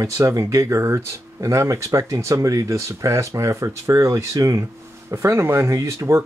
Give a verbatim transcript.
point seven gigahertz, and I'm expecting somebody to surpass my efforts fairly soon. A friend of mine who used to work